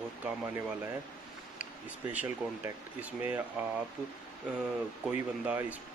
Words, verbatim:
बहुत काम आने वाला है। स्पेशल कॉन्टैक्ट, इसमें आप आ, कोई बंदा इस